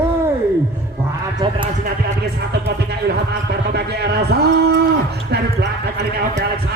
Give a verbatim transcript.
Konsentrasi nanti nanti satu ketika Ilham Akbar kembali rasa dari belakang kali ini Oke Alex